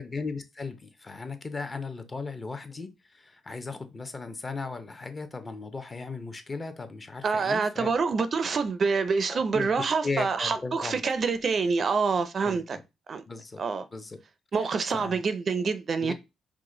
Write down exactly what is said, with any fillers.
الجانب السلبي، فأنا كده أنا اللي طالع لوحدي، عايز آخُد مثلًا سَنة والّا حاجة، طَب ما الموضوع هيعمل مشكلة، طَب مش آه، عارفة إيه، ف اعتبروك بترفض ب بأسلوب بارفض بالراحة، بشياكة، فحطّوك برافو في عليكِ. كادر تاني، آه، فهمتك، بالضبط، فهمتك، بالضبط، آه، بالضبط. موقف ف صعب جدًا، جدًا ج يعني.